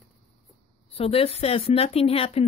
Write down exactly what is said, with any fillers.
So this says nothing happens